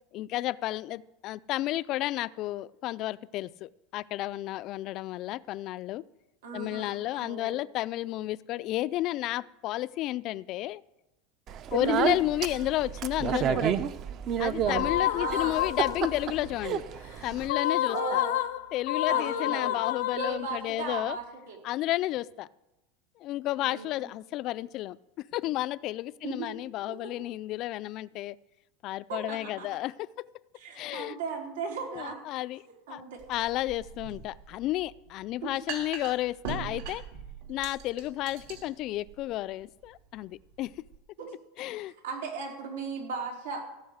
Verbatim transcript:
ఇంకా చెప్పాలం ఆహ్, తమిళ్ కూడా నాకు కొంతవరకు తెలుసు. అక్కడ ఉన్న ఉండడం వల్ల కొన్నాళ్ళు ఆహా! తమిళనాడులో. అందువల్ల అవును. తమిళ్ మూవీస్ కూడా ఏదైనా నా పాలిసీ ఏంటంటే, ఏంట్రా? ఒరిజినల్ మూవీ ఎందులో వచ్చిందో అందులో షాకి చూడాలి. అది తమిళ్‌లో తీసిన మూవీ డబ్బింగ్ తెలుగులో చూడను. తమిళ్‌లోనే చూస్తా. తెలుగులో తీసిన 'బాహుబలో' ఇంకోటేదో అందులోనే చూస్తా. ఇంకో భాషలో అస్సలు భరించలేం. మన తెలుగు సినిమాని 'బాహుబలిని' హిందీలో వినమంటే పారిపోవడమే కదా! అంతే. అంతే కదా! అది. అ అంతే. అలా చేస్తూ ఉంటా. అన్ని, అన్ని భాషల్ని గౌరవిస్తా. అయితే నా తెలుగు భాషకి కొంచెం ఎక్కువ గౌరవిస్తా. అది. అంటే ఇప్పుడు మీ భాష